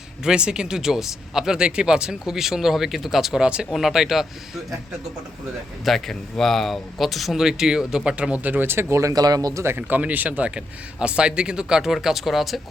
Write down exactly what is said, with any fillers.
ড্রেসে কিন্তু জোস, আপনারা দেখতেই পাচ্ছেন খুবই সুন্দরভাবে কিন্তু কাজ করা আছে। ওনাটা এটা একটা দোপাট্টা খুলে দেখেন, দেখেন ওয়াও কত সুন্দর একটি দোপাট্টার মধ্যে রয়েছে গোল্ডেন কালারের মধ্যে, দেখেন কম্বিনেশন দেখেন। আর সাইড দিয়ে কিন্তু কাটওয়ার্ক কাজ করা আছে।